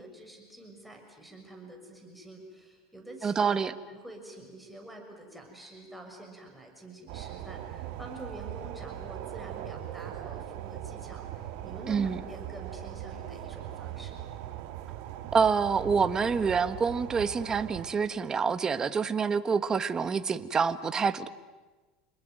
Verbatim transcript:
的知识竞赛，提升他们的自信心。有的企业有道理。还会请一些外部的讲师到现场来进行示范，帮助员工掌握自然表达和复合技巧。你们的两嗯。边更偏向于哪一种方式？呃，我们员工对新产品其实挺了解的，就是面对顾客是容易紧张，不太主动。